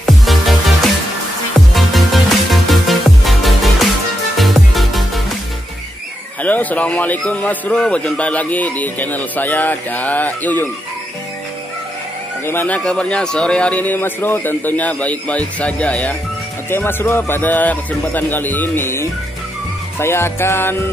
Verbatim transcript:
Halo, assalamualaikum Mas Bro, berjumpa lagi di channel saya Kak Yuyung. Bagaimana kabarnya sore hari ini Mas Bro? Tentunya baik-baik saja ya. Oke Mas Bro, pada kesempatan kali ini saya akan